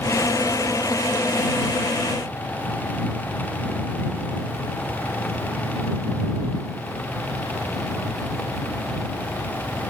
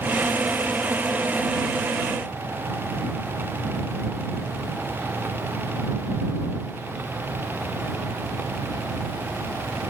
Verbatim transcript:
(no speech)